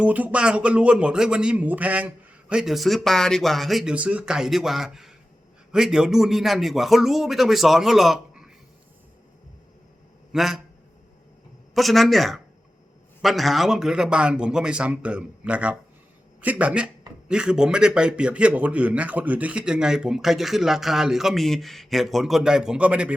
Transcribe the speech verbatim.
ดูทุกบ้านเขาก็รู้กันหมดเฮ้ยวันนี้หมูแพงเฮ้ยเดี๋ยวซื้อปลาดีกว่าเฮ้ยเดี๋ยวซื้อไก่ดีกว่าเฮ้ยเดี๋ยวนู่นนี่นั่นดีกว่าเขารู้ไม่ต้องไปสอนเขาหรอกนะเพราะฉะนั้นเนี่ยปัญหาว่าเกิดรัฐบาลผมก็ไม่ซ้ำเติมนะครับคิดแบบเนี้ยนี่คือผมไม่ได้ไปเปรียบเทียบกับคนอื่นนะคนอื่นจะคิดยังไงผมใครจะขึ้นราคาหรือเขามีเหตุผลคนใดผมก็ไม่ได้ไป